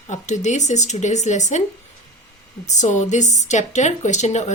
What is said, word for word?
Up to this is today's lesson. So this chapter question